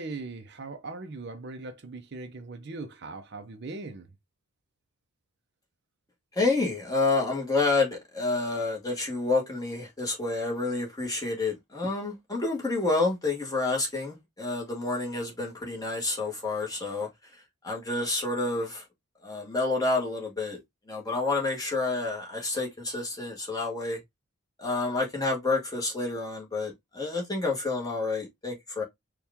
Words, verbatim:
Hey, how are you? I'm really glad to be here again with you. How have you been? Hey, uh, I'm glad uh, that you welcomed me this way. I really appreciate it. Um, I'm doing pretty well. Thank you for asking. Uh, the morning has been pretty nice so far, so I'm just sort of uh, mellowed out a little bit, you know. But I want to make sure I, I stay consistent, so that way um, I can have breakfast later on. But I, I think I'm feeling all right. Thank you for.